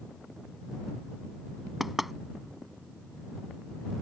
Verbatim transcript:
(no speech)